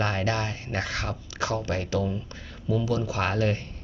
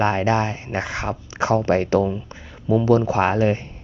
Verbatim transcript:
ไลน์ได้นะครับเข้าไปตรงมุมบนขวาเลย